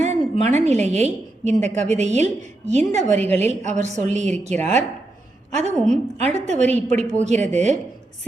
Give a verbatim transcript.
மனநிலையை இந்த கவிதையில் இந்த வரிகளில் அவர் சொல்லியிருக்கிறார். அதுவும் அடுத்த வரி இப்படி போகிறது.